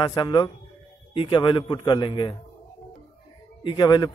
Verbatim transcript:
यहाँ से हम लोग ई का वैल्यू पुट कर लेंगे। ई का वैल्यू